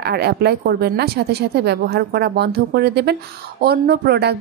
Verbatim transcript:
আর apply করবেন না, সাথে সাথে ব্যবহার করা বন্ধ করে দেবেন। অন্য প্রোডাক্ট